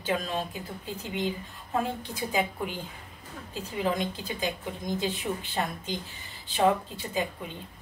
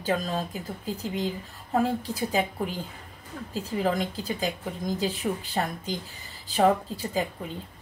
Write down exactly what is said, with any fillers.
জন্য কিন্তু পৃথিবীর অনেক কিছু ত্যাগ করি, পৃথিবীর অনেক কিছু ত্যাগ করি, নিজের সুখ শান্তি সব কিছু ত্যাগ করি।